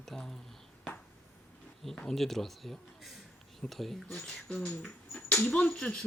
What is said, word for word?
언제 들어왔어요? 쉼터에? 이거 지금 이번 주 주